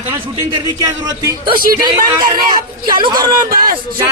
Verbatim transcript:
Shooting करने की क्या जरूरत थी? तो शूटिंग बंद कर रहे हैं, आप चालू करो बस।